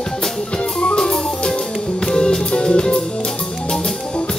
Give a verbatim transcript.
(no speech)